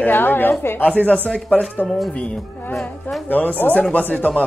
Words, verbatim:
legal, é legal. A sensação é que parece que tomou um vinho, é, né? Então, se ou você não gosta de tomar